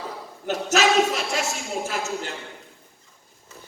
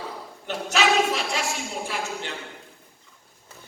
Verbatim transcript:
那章法它是某差出量。